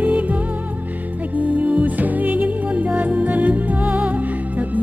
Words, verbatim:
(no speech)